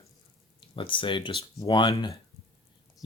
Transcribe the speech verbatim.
let's say just one